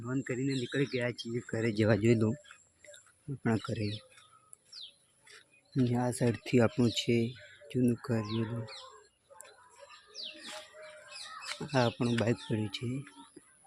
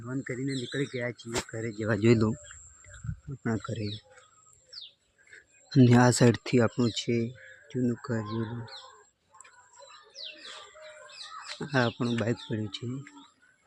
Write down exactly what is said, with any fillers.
Phone કરીને નીકળી ગયા છીએ ઘરે જવા. જોઈ લો આપણા ઘરે, અને આ સાઈડથી આપણું છે જૂનું ઘર. જોઈ લો આ આપણું બાઇક પડ્યું છે.